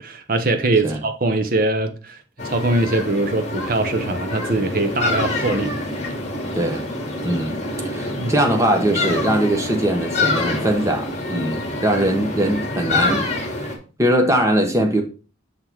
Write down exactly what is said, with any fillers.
而且可以是。操控一些操控一些，比如说股票市场，他自己可以大量获利。对，嗯，这样的话就是让这个事件呢显得很纷杂，嗯，让人人很难。比如说，当然了，现在比如